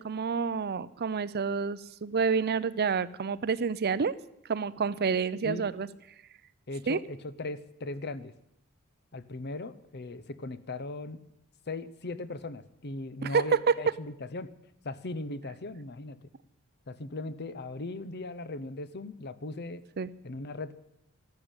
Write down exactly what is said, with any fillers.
como, como esos webinars ya como presenciales, como conferencias sí. o algo así. He hecho, ¿Sí? he hecho tres, tres grandes. Al primero eh, se conectaron seis, siete personas y no había hecho invitación, o sea, sin invitación, imagínate. O sea, simplemente abrí un día la reunión de Zoom, la puse sí. en una red